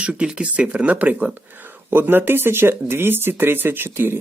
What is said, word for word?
кількість цифр. Наприклад, одна тисяча двісті тридцять чотири.